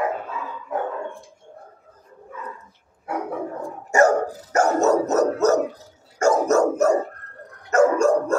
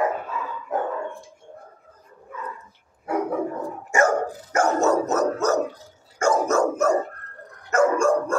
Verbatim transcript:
(no speech)